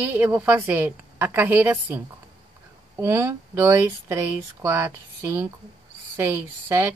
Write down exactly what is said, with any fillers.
E eu vou fazer a carreira cinco. Um, dois, três, quatro, cinco, seis, sete,